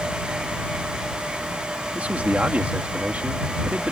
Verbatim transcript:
This was the obvious explanation, but if it